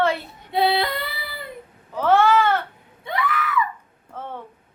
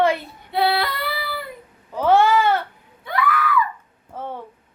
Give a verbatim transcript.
Oi. Oh. Oh.